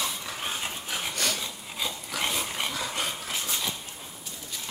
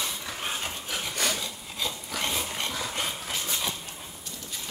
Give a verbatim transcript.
(no speech)